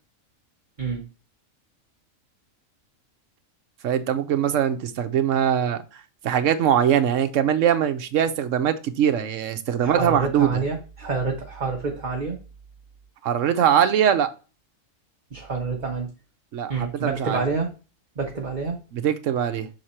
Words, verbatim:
مم. فانت ممكن مثلا تستخدمها في حاجات معينة، يعني كمان ليها مش ليها استخدامات كتيرة، هي استخداماتها حرارتها محدودة. عالية، حرارتها حرارتها عالية. حرارتها عالية؟ لا. مش حرارتها عالية. لا، مم. حرارتها مش بكتب عالية. عليها. بكتب عليها. بتكتب عليها.